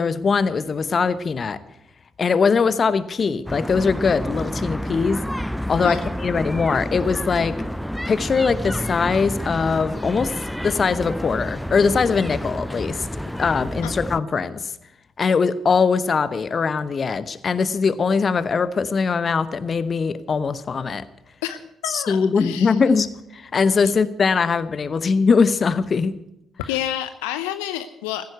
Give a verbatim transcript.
There was one that was the wasabi peanut, and it wasn't a wasabi pea. Like, those are good, the little teeny peas, although I can't eat them anymore. It was like, picture like the size of, almost the size of a quarter, or the size of a nickel at least, um, in circumference. And it was all wasabi around the edge. And this is the only time I've ever put something in my mouth that made me almost vomit. So bad. And so since then, I haven't been able to eat wasabi. Yeah, I haven't, well,